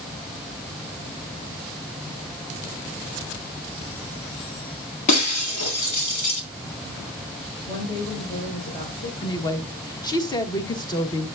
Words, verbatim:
One day with Anyway, she said we could still be